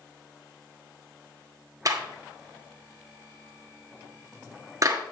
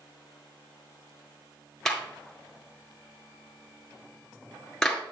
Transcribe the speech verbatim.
(no speech)